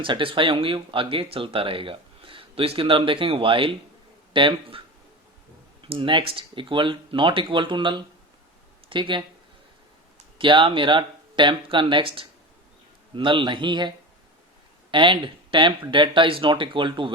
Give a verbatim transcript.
Satisfy होंगी आगे चलता रहेगा। तो इसके अंदर हम देखेंगे while, temp, next, equal, not equal to null. ठीक है, क्या मेरा टेम्प का नेक्स्ट नल नहीं है, and temp data is not equal to